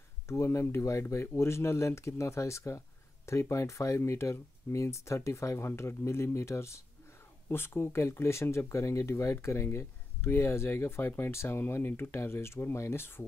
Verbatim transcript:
To M M divide by original length कितना था इसका three point five metre means thirty five hundred millimetres, उसको calculation जब करेंगे डिवाइड करेंगे तो ये आ जाएगा five point seven one into ten raised to power minus four.